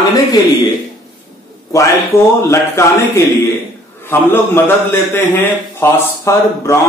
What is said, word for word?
टांगने के लिए, कॉइल को लटकाने के लिए हम लोग मदद लेते हैं फॉस्फर ब्रॉन्ज